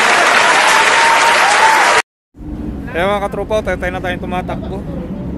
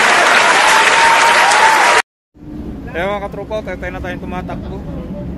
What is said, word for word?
Kaya mga katropa, tayo tayo na tayong tumatakbo.